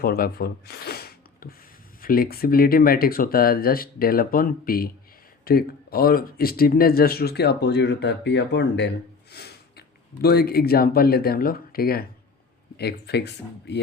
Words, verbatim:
Four by four. तो flexibility matrix होता है जस्ट डेल अपॉन पी, ठीक, और स्टीफनेस जस्ट उसके अपोजिट होता है पी अपॉन डेल। तो एक एग्जांपल लेते हैं हम लोग, ठीक है। एक फिक्स